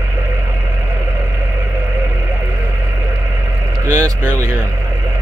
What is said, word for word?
Just barely hear him.